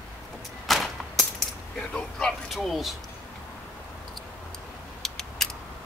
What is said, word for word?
And don't drop your tools.